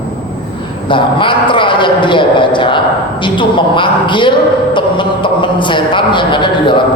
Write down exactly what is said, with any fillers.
Nah, mantra yang dia baca itu memanggil teman-teman setan yang ada di dalam